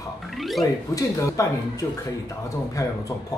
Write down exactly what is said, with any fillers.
好，所以不见得半年就可以达到这么漂亮的状况。